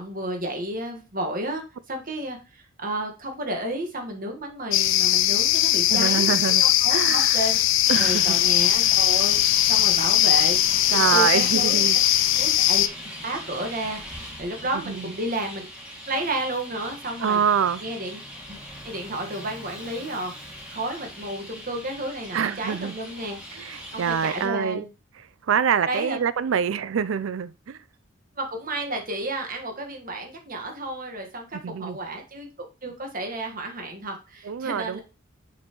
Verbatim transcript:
Vừa dậy, a, vội á, xong cái, a, ờ, không có để ý, xong mình nướng bánh mì mà mình nướng cái nó bị cháy, cái nó bốc bốc lên, rồi tòa nhà á, trời ơi, xong rồi bảo vệ kêu Trời! các thứ cứu chạy phá cửa ra, rồi lúc đó mình cùng đi làm mình lấy ra luôn nữa, xong rồi Ờ. nghe điện nghe điện thoại từ ban quản lý, ờ, khói mịt mù chung cư các thứ này nọ cháy tùm lum nè, xong phải Trời chạy ra. ơi! Hóa ra là Đấy cái là lát bánh mì. mà cũng may là chỉ, a, ăn một cái biên bản nhắc nhở thôi, rồi xong khắc phục hậu quả chứ cũng chưa có xảy ra hỏa hoạn thật, Đúng cho rồi, nên đúng. là